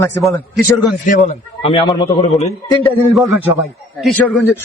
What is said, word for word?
বলেন কিশোরগঞ্জ নিয়ে বলেন। আমি আমার মতো করে বলি, তিনটা জিনিস বলবেন সবাই। কিশোরগঞ্জের